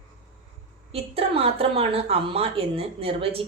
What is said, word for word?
ഇത്ര മാത്രമാണ് അമ്മ എന്ന് നിർവചിക്കുന്നത്